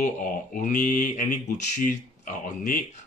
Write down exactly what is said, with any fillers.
or only any Gucci uh, on it,